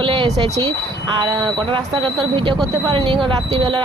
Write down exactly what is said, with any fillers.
চলে এসেছি। আর গোটা রাস্তাটা তোর ভিডিও করতে পারিনি, রাত্রিবেলা